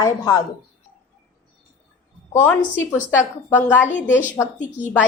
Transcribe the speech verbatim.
भाग। कौन सी पुस्तक बंगाली देशभक्ति की